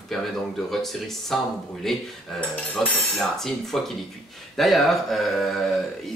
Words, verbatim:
vous permet donc de retirer sans vous brûler euh, votre poulet entier une fois qu'il est cuit. D'ailleurs, euh,